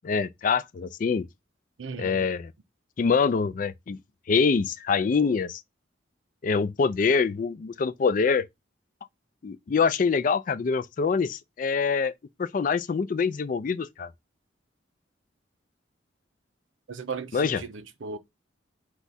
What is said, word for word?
né, castas assim, uhum. é, que mandam, né, que, reis, rainhas, é, o poder, buscando poder. E, e eu achei legal, cara, do Game of Thrones, é, os personagens são muito bem desenvolvidos, cara. Você fala em que Manja. sentido? Tipo,